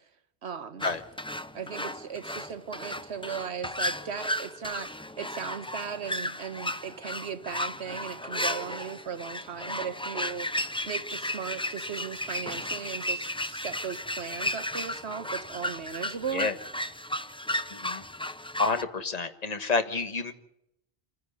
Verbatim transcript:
Um, Right. I think it's it's just important to realize like data it's not it sounds bad and and it can be a bad thing and it can weigh on you for a long time, but if you make the smart decisions financially and just set those plans up for yourself, it's all manageable. Yeah, one hundred percent. And in fact, you you